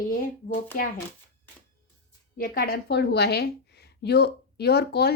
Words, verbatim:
ये वो क्या है, ये कार्ड अनफोल्ड हुआ है। यो योर कॉल